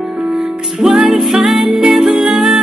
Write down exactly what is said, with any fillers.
Cause what if I